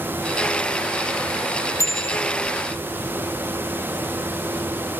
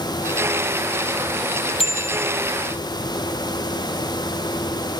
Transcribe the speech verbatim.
(no speech)